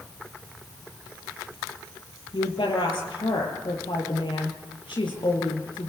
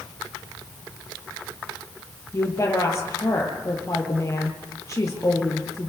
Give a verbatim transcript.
You'd better ask her, replied the man. She's older to